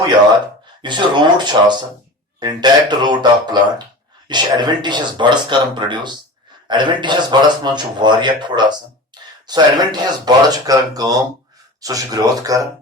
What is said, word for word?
यार इस root intact root of plant यह एडवेंटिशियस बड़स कर प्रोड्यूस एडवेंटिशियस बड़स मज फुड सो एडवेंटिशियस बड़ कर सह ग्रोथ कर